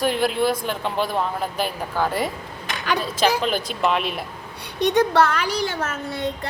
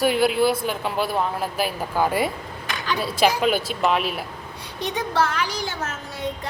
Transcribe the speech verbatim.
So இவர் யூஎஸில் இருக்கும்போது வாங்கினது தான் இந்த காரு. செப்பல் வச்சு பாலியில், இது பாலியில் வாங்கினதுக்கா